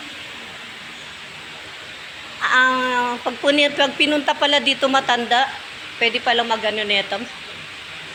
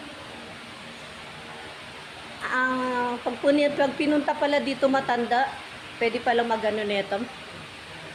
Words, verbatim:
Uh, pag, punit, pag pinunta pala dito matanda, pwede palang mag-ano neto.